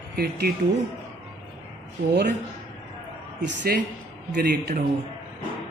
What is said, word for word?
बयासी और इससे ग्रेटर हो।